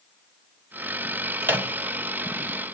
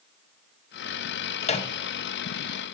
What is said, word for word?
(no speech)